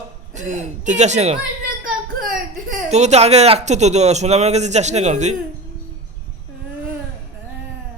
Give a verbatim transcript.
তুই যাস না কেন? তোকে তো আগে রাখতো তো, সোনামার কাছে যাস না কেন তুই?